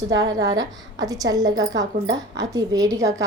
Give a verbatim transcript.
ధార అతి చల్లగా కాకుండా అతి వేడిగా